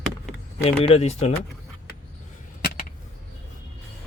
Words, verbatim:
నేను వీడియో తీస్తున్నా.